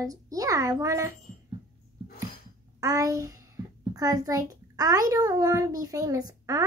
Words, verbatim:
Yeah, I wanna, I, cause like, I don't want to be famous. I